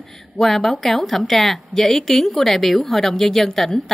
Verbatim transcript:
Qua báo cáo thẩm tra và ý kiến của đại biểu Hội đồng Nhân dân tỉnh